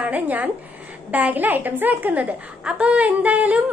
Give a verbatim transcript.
ആണ് ഞാൻ ബാഗിലെ ഐറ്റംസ് വെക്കുന്നത്. അപ്പൊ എന്തായാലും